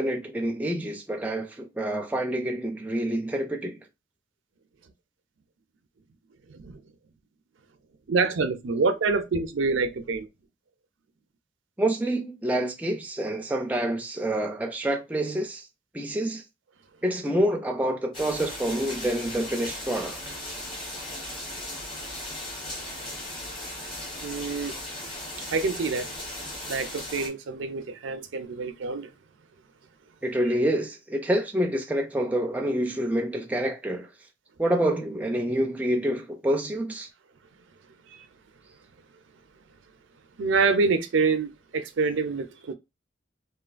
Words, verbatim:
it in ages, but I'm f- uh, finding it really therapeutic. That's wonderful. What kind of things do you like to paint? Mostly landscapes and sometimes uh, abstract places, pieces. It's more about the process for me than the finished product. Mm, I can see that. The act of painting something with your hands can be very grounding. It really is. It helps me disconnect from the unusual mental character. What about you? Any new creative pursuits? Mm, I've been experien- experimenting with cook.